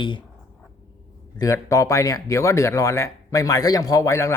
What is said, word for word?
เดือดต่อไปเนี่ยเดี๋ยวก็เดือดร้อนแล้วใหม่ๆก็ยังพอไหวหลัง